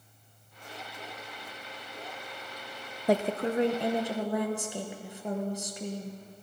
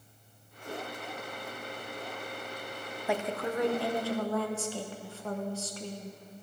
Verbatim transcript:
like the quivering image of a landscape in a flowing stream.